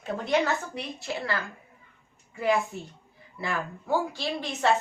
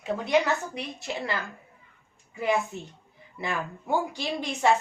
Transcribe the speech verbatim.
Kemudian masuk di C enam, kreasi. Nah, mungkin bisa